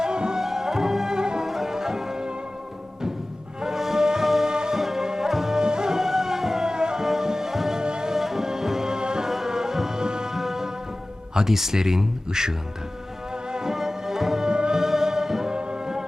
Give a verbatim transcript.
Hadislerin ışığında.